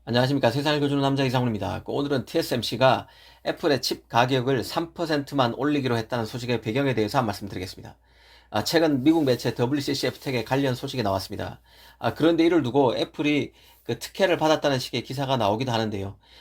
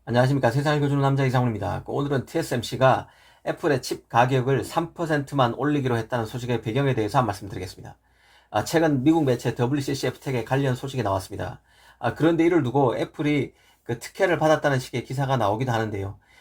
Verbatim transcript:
안녕하십니까. 세상을 읽어주는 남자 이상훈입니다. 오늘은 티에스엠씨가 애플의 칩 가격을 삼 퍼센트만 올리기로 했다는 소식의 배경에 대해서 말씀드리겠습니다. 아, 최근 미국 매체 더블유씨씨에프텍에 관련 소식이 나왔습니다. 아, 그런데 이를 두고 애플이 그 특혜를 받았다는 식의 기사가 나오기도 하는데요.